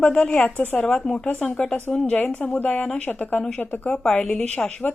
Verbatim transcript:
बदल हे आजचं सर्वात मोठं संकट असून जैन समुदायानं शतकानुशतकं पाळलेली शाश्वत